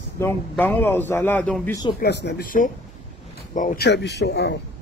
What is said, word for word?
Donc bango ba ozala donc biso place na biso ba ocha biso awa.